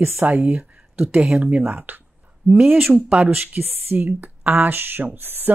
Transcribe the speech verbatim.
e sair do terreno minado. Mesmo para os que se acham